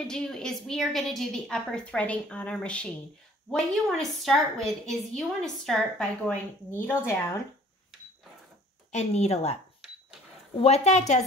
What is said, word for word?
do is we are going to do the upper threading on our machine. What you want to start with is you want to start by going needle down and needle up. What that does